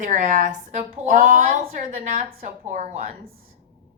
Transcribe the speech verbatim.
their ass. The poor all, ones or the not so poor ones?